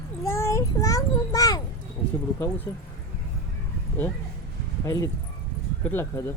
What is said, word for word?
સીબડું ખાવું છે હે ખાઈ લીધું કેટલા ખાધા